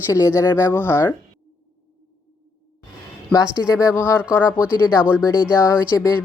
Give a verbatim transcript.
হচ্ছে লেদারের ব্যবহার। বাসটিতে ব্যবহার করা প্রতিটি ডাবল বেডেই দেওয়া হয়েছে বেশ